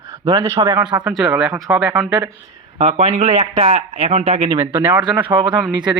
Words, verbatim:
ধরেন যে সব অ্যাকাউন্ট সাসপেন্ড চলে গেলো, এখন সব অ্যাকাউন্টের কয়েনগুলো একটা অ্যাকাউন্টে আগে নেবেন। তো নেওয়ার জন্য সর্বপ্রথম নিচে